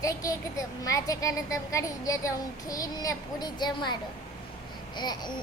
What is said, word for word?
તે કે માચે કાને તમે કાઢી ગયો તો હું ખીર ને પૂરી જમાડો